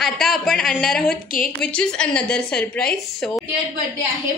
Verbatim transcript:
आता आपण आणणार आहोत cake which is another surprise. So birthday आहे